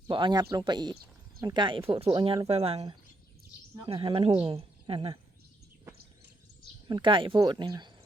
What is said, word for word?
บอกเอายับลงไปอีกมันไก่โผล่โผล่เอายับลงไปวางนะให้มันหุงนั่นนะมันไก่โผล่นี่นะ